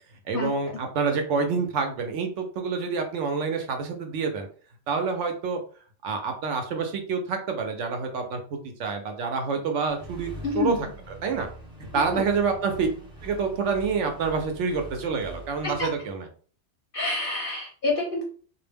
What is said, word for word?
এবং আচ্ছা। আপনারা যে কয়দিন থাকবেন, এই তথ্যগুলো যদি আপনি অনলাইনে সাথে, সাথে দিয়ে দেন, তাহলে হয়তো আ আপনার আশেপাশেই কেউ থাকতে পারে যারা হয়তো আপনার ক্ষতি চায় বা যারা হয়তোবা চুরির চোরও হুম, থাকতে পারে, তাই না? তারা দেখা যাবে আপনার ফেসবুক থেকে তথ্যটা নিয়ে আপনার বাসায় চুরি করতে চলে গেল। কারণ বাসায় তো কেউ নাই। এটা কিন্তু